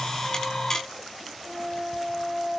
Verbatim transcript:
(no speech)